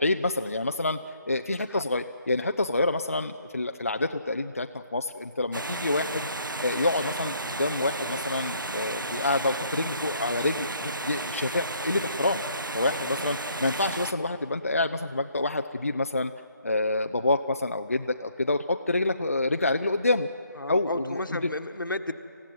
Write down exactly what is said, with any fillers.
عيب مثلًا، يعني مثلًا آآ في حتّة صغي يعني حتّة صغيّرة مثلًا في ال في العادات والتقاليد بتاعتنا في مصر، أنت لمّا تيجي واحد آآ يقعد مثلًا قدّام واحد مثلًا آآ في قعدة ويحط رجل فوق على رجل، دي شايفاها قلة احترام، فواحد مثلًا ما ينفعش مثلًا واحد تبقى أنت قاعد مثلًا في مكتب واحد كبير مثلًا آآ باباك مثلًا أو جدك أو كده وتحط رجلك رجل على رجل قدّامه، آه، أو أو تقوم م مثلًا م مد م ممدّد